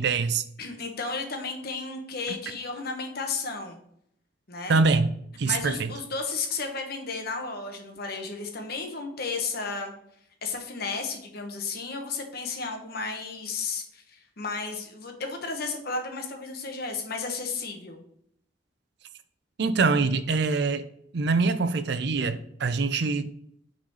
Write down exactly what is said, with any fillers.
Ideias. Então ele também tem um quê de ornamentação, né? Também. Isso, Mas os, perfeito. os doces que você vai vender na loja, no varejo, eles também vão ter essa, essa finesse, digamos assim, ou você pensa em algo mais, mais, vou- eu vou trazer essa palavra, mas talvez não seja essa, mais acessível. Então, Iri, é, na minha confeitaria, a gente